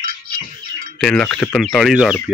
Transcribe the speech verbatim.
तीन लख ते पंताली हज़ार रुपया।